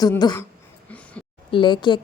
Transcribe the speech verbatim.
వస్తుందో. లేక్